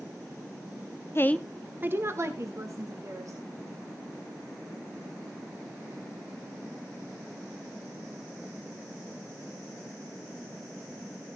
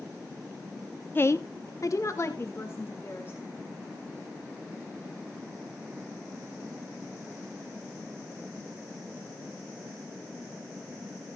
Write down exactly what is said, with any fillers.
Kate, I do not like these lessons of yours.